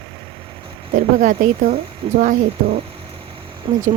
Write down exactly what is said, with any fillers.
तर बघा आता इथं जो आहे तो म्हणजे